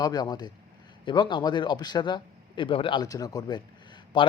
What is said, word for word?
হবে আমাদের, এবং আমাদের অফিসাররা এই ব্যাপারে আলোচনা করবেন।